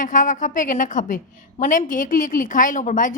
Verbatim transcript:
ખાવા ખપે કે ન ખપે મને એમ કે એકલી એકલી ખાઈ લઉં પણ બાજુ